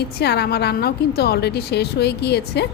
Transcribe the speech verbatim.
আর আমার রান্নাও কিন্তু অলরেডি শেষ হয়ে গিয়েছে।